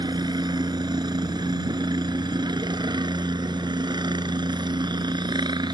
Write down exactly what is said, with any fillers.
(no speech)